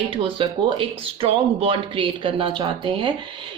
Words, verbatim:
हो सको, एक स्ट्रॉन्ग बॉन्ड क्रिएट करना चाहते हैं,